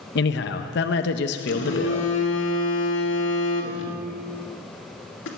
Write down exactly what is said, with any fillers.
Anyhow, that letter just filled the bill.